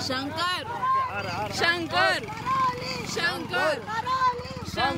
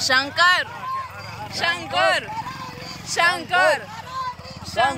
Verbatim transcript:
Shankar Shankar Shankar Shankar